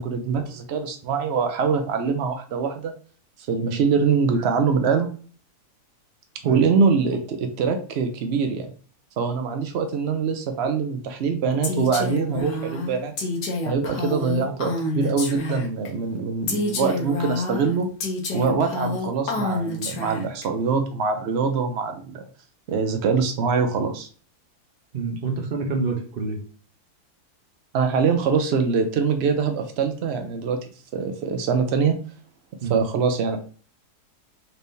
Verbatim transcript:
ألجوريتمات الذكاء الاصطناعي وأحاول أتعلمها واحدة واحدة في الماشين ليرنينج وتعلم الآلة، ولأنه الت- التراك كبير يعني، فهو أنا ما عنديش وقت إن أنا لسه أتعلم تحليل بيانات وبعدين أروح علوم بيانات، هيبقى كده ضيعت وقت كبير قوي جدا من من وقت ممكن أستغله و- وأتعب وخلاص مع ال- مع الإحصائيات ومع الرياضة ومع ال- الذكاء الاصطناعي وخلاص. مم. وانت في سنة كام دلوقتي في الكلية؟ أنا حاليا خلاص الترم الجاي ده هبقى في تالتة، يعني دلوقتي في في سنة تانية، مم. فخلاص يعني